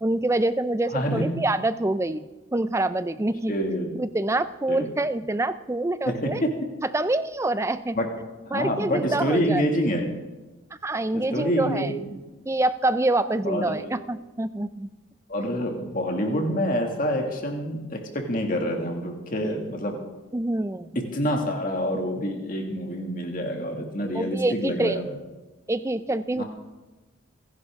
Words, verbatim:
उनकी वजह से मुझे सब थोड़ी सी आदत हो गई है खून खराबा देखने की। इतना खून है, इतना खून है उसमें, खत्म ही नहीं हो रहा है, मर के जिंदा हो जाए। हाँ इंगेजिंग तो है कि अब कब ये वापस जिंदा होएगा। और बॉलीवुड में ऐसा एक्शन एक्सपेक्ट नहीं कर रहे थे हम लोग के, मतलब इतना सारा, और वो भी एक मूवी में मिल जाएगा और इतना रियलिस्टिक लग रहा है। एक ही चलती हुई